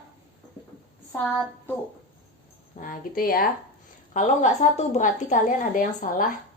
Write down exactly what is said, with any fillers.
satu. Nah gitu ya. Kalau nggak satu berarti kalian ada yang salah